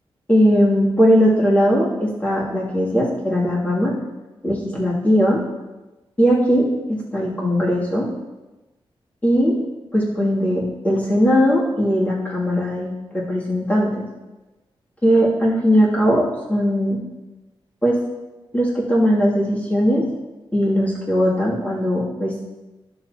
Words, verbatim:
Em, por el otro lado está la que decías, que era la rama legislativa, y aquí está el Congreso y pues por ende el Senado y la Cámara de Representantes, que al fin y al cabo son pues los que toman las decisiones y los que votan cuando pues